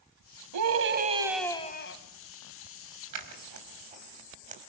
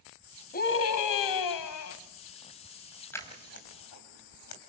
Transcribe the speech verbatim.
(no speech)